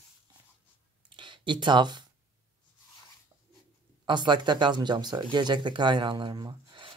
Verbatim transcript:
İthaf. Asla kitap yazmayacağım. Gelecekteki hayranlarıma.